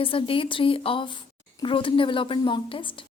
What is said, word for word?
is a day three of growth and development mock test.